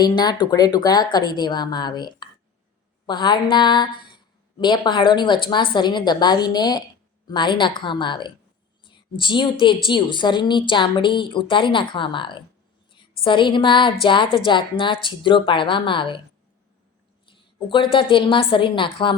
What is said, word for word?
ના ટુકડે ટુકડા કરી દેવામાં આવે. પહાડના બે પહાડોની વચમાં શરીરને દબાવીને મારી નાખવામાં આવે. જીવ તે જીવ શરીરની ચામડી ઉતારી નાખવામાં આવે. શરીરમાં જાત જાતના છિદ્રો પાડવામાં આવે. ઉકળતા તેલમાં શરીર નાખવામાં